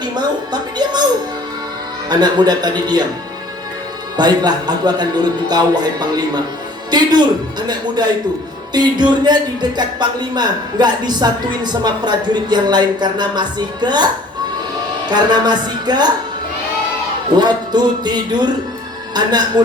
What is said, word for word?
mau, tapi dia mau. Anak muda tadi diam. Baiklah, aku akan nurut engkau wahai Panglima. Tidur anak muda itu. Tidurnya di dekat Panglima, nggak disatuin sama prajurit yang lain karena masih ke, karena masih ke. Waktu tidur anak muda